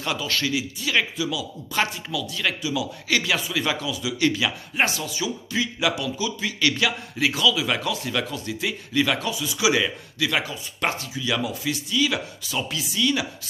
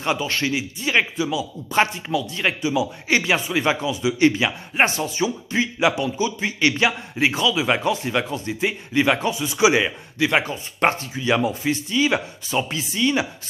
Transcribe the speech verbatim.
d'enchaîner directement ou pratiquement directement, eh bien, sur les vacances de, eh bien, l'Ascension, puis la Pentecôte, puis, eh bien, les grandes vacances, les vacances d'été, les vacances scolaires. Des vacances particulièrement festives, sans piscine,